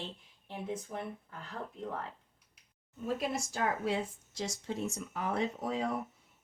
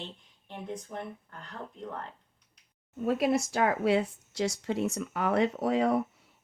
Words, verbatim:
And this one I hope you like. We're going to start with just putting some olive oil